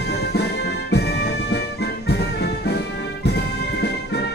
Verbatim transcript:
(no speech)